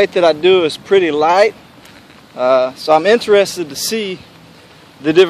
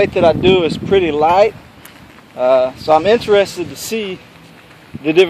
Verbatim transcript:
that I do is pretty light, uh, so I'm interested to see the different